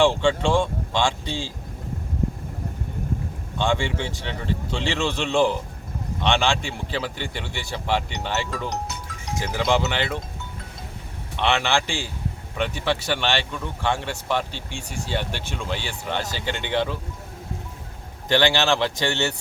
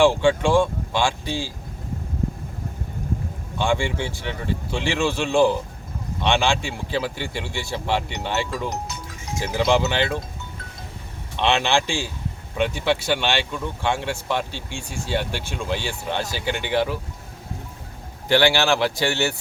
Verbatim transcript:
ఒకట్లో party ఆవిర్భవించినటువంటి తొలి రోజుల్లో ఆనాటి ముఖ్యమంత్రి తెలుగుదేశం పార్టీ నాయకుడు చంద్రబాబు నాయుడు, ఆనాటి ప్రతిపక్ష నాయకుడు కాంగ్రెస్ పార్టీ పిసిసి అధ్యక్షులు వైఎస్ రాజశేఖర రెడ్డి గారు తెలంగాణ వచ్చేది లేదు